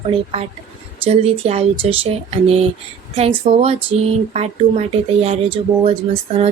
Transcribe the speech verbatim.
પણ એ પાર્ટ જલ્દીથી આવી જશે. અને thanks for watching. Part two માટે તૈયાર રહેજો. બહુ જ મસ્તનો